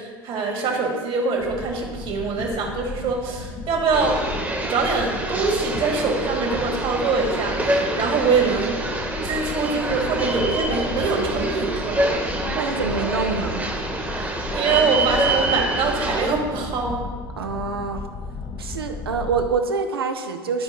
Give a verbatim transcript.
还刷手机或者说看视频，我在想就是说，要不要找点东西在手上面这么操作一下，然后我也能织出就是或者有一些能能有成品出来。那怎么弄呢？因为我发现我买不到材料包。哦，是呃，我我最开始就是。